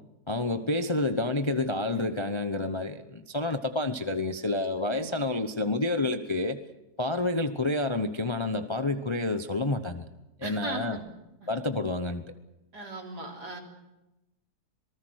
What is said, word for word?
அவங்க பேசுறத கவனிக்கிறதுக்கு ஆள் இருக்காங்கங்கிற மாரி. சொன்னா தப்பா நெனச்சுக்காதீங்க. சில வயசானவங்களுக்கு, சில முதியவர்களுக்கு பார்வைகள் குறைய ஆரம்பிக்கும். ஆனா, அந்த பார்வை குறையறத சொல்ல மாட்டாங்க. ஏன்னா, வருத்தப்படுவாங்கன்ட்டு. ஆமா. அ.